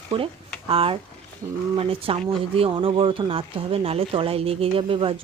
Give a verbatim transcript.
করে আর মানে চামচ দিয়ে অনবরত নাড়তে হবে, নালে তলায় লেগে যাবে বা